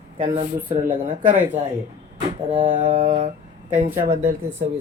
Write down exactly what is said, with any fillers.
त्यांना दुसरं लग्न करायचं आहे. तर त्यांच्याबद्दल ते सविस्तर